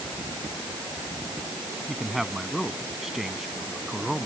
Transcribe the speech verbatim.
You can have my robe exchanged for Kuroma.